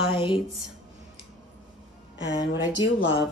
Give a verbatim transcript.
And what I do love